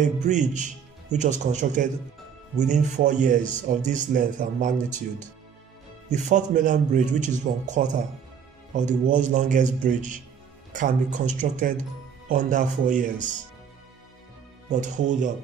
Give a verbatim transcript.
A bridge which was constructed within four years of this length and magnitude. The Fort Menan Bridge, which is one quarter of the world's longest bridge, can be constructed under four years. But hold up.